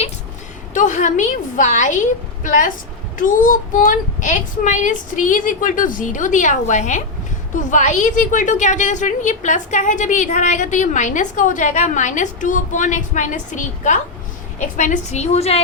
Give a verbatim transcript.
तो हमें y plus two upon x minus three is equal to zero दिया हुआ है, तो y इज इक्वल टू क्या हो जाएगा स्टूडेंट, ये प्लस का है, जब ये इधर आएगा तो ये माइनस का हो जाएगा, minus two upon x minus three का एक्स माइनस थ्री हो जाएगा।